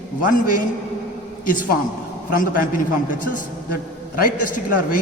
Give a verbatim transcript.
one vein is formed from the Pampiniform plexus. The right testicular vein